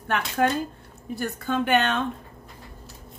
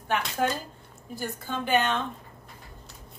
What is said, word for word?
not cutting. You just come down